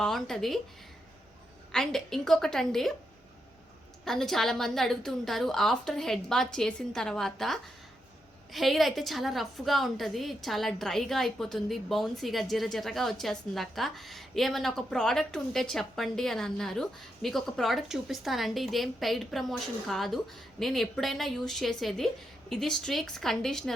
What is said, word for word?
బాగుంటుంది. అండ్ ఇంకొకటి అండి, నన్ను చాలామంది అడుగుతూ ఉంటారు, ఆఫ్టర్ హెడ్ బాత్ చేసిన తర్వాత హెయిర్ అయితే చాలా రఫ్గా ఉంటుంది, చాలా డ్రైగా అయిపోతుంది, బౌన్సీగా జిర్ర జిర్రగా వచ్చేస్తుంది అక్క, ఏమన్నా ఒక ప్రోడక్ట్ ఉంటే చెప్పండి అని అన్నారు. మీకు ఒక ప్రోడక్ట్ చూపిస్తానండి. ఇదేం పెయిడ్ ప్రమోషన్ కాదు, నేను ఎప్పుడైనా యూజ్ చేసేది. ఇది స్ట్రీక్స్ కండిషనర్